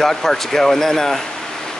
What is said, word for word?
dog park to go, and then uh,